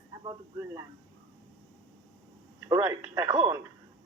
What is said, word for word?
about Greenland. Right. এখন